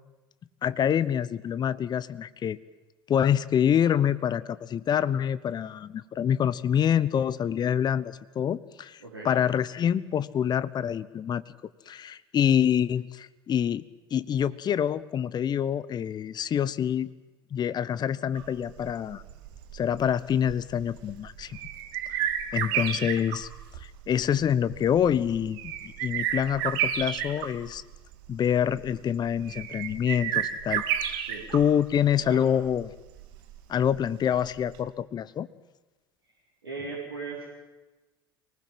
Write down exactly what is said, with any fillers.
academias diplomáticas en las que pueda inscribirme para capacitarme, para mejorar mis conocimientos, habilidades blandas y todo, okay, para recién postular para diplomático. Y, y, y, y yo quiero, como te digo, eh, sí o sí, alcanzar esta meta ya para, será para fines de este año como máximo. Entonces, eso es en lo que hoy, y, y mi plan a corto plazo es ver el tema de mis emprendimientos y tal. ¿Tú tienes algo, algo planteado así a corto plazo? Eh, pues,